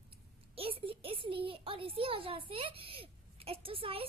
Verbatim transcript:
इस इसलिए और इसी वजह से एक्सरसाइज